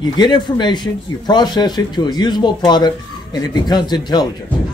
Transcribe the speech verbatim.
You get information, you process it to a usable product, and it becomes intelligent.